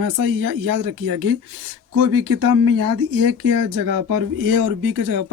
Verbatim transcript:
हमेशा या, याद रखिए कि कोई भी किताब में यहाँ एक जगह पर ए और बी के जगह पर